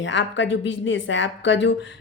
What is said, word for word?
आपका जो बिजनेस है, आपका जो